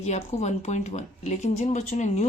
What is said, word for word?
ये आपको one point one. लेकिन जिन बच्चों ने न्यू